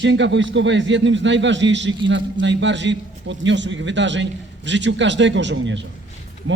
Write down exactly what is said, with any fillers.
Księga wojskowa jest jednym z najważniejszych i najbardziej podniosłych wydarzeń w życiu każdego żołnierza.